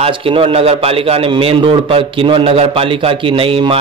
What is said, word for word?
आज किन्नौर नगर पालिका ने मेन रोड पर किन्नौर नगर पालिका की नई इमारत